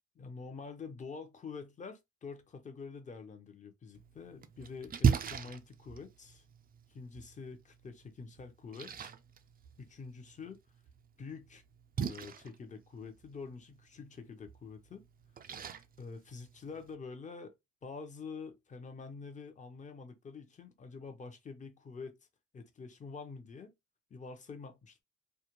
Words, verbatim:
Ya normalde doğal kuvvetler dört kategoride değerlendiriliyor fizikte. Biri elektromanyetik kuvvet, ikincisi kütle çekimsel kuvvet, üçüncüsü büyük e, çekirdek kuvveti, dördüncüsü küçük çekirdek kuvveti. E, fizikçiler de böyle bazı fenomenleri anlayamadıkları için acaba başka bir kuvvet etkileşimi var mı diye bir varsayım yapmışlar.